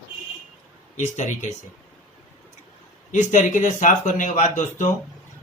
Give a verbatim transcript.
इस तरीके से। इस तरीके से साफ करने के बाद दोस्तों